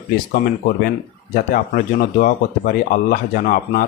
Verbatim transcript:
please comment করবেন যাতে আপনার জন্য দোয়া করতে পারি, আল্লাহ যেন আপনার